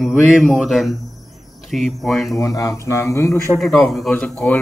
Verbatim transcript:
way more than three point one amps. Now I'm going to shut it off because the coil